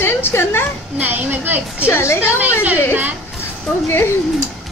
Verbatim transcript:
Change करना है? नहीं, मेरे को एक्सचेंज चलेगा नहीं मुझे। करना है। ओके